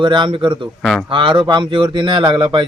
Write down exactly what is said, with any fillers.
वगैरे आम्ही करतो, हा आरोप आमच्यावरती नाही लागला पाहिजे.